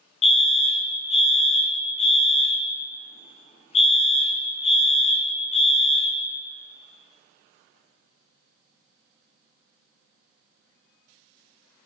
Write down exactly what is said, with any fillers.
(no speech)